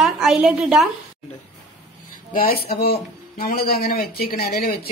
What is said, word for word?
അതിലേക്ക് ഇടാം ഗായ്സ്. അപ്പോ നമ്മളിത് അങ്ങനെ വെച്ചേക്കണ ഇലയിൽ വെച്ച്